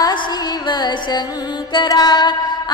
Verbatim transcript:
Shiv Shankara